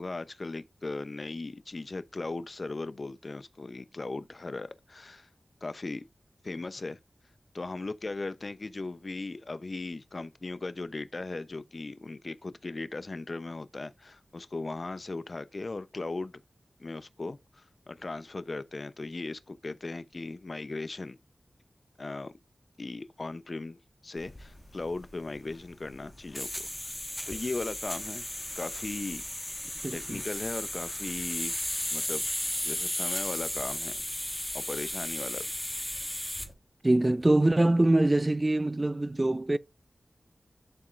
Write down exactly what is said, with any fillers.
वो आजकल एक नई चीज है, क्लाउड सर्वर बोलते हैं उसको। ये क्लाउड हर काफी फेमस है। तो हम लोग क्या करते हैं कि जो भी अभी कंपनियों का जो डेटा है, जो कि उनके खुद के डेटा सेंटर में होता है, उसको वहां से उठा के और क्लाउड में उसको ट्रांसफर करते हैं। तो ये इसको कहते हैं कि माइग्रेशन, कि ऑन प्रिम से क्लाउड पे माइग्रेशन करना चीज़ों को। तो ये वाला काम है, काफ़ी टेक्निकल है और काफ़ी मतलब जैसे समय वाला काम है और परेशानी वाला भी। ठीक है, तो फिर आप मैं जैसे कि मतलब जॉब पे